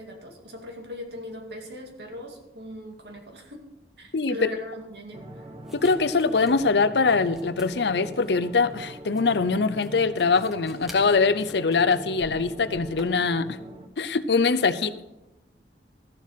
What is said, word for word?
gatos. O sea, por ejemplo, yo he tenido peces, perros, un conejo. Sí, Me pero regalaron un ñaña. yo creo que eso lo podemos hablar para la próxima vez, porque ahorita ay, tengo una reunión urgente del trabajo que me acabo de ver mi celular así a la vista, que me salió una, un mensajito.